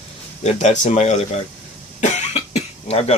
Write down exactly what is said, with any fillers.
That's in my other bag. I've got